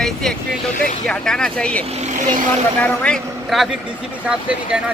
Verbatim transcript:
ऐसे एक्सीडेंट होते हैं, ये हटाना चाहिए। फिर एक बार बता रहा हूँ मैं, ट्रैफिक डीसीपी साहब से भी कहना